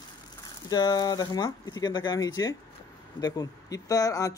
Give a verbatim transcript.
এটা দেখো মা ইথিকেন দেখা আমি হিচে দেখুন ইতার আঁচ